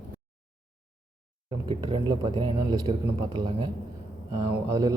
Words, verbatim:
Kit ரெண்டில் பார்த்தீங்கன்னா என்ன லிஸ்ட் இருக்குதுன்னு பார்த்துடலாங்க. அதில்